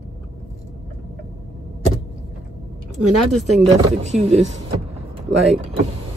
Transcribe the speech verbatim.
And I just think that's the cutest. Like,